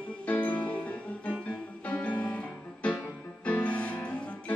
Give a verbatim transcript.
(no speech)